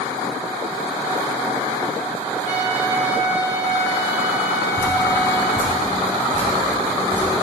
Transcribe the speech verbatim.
(no speech)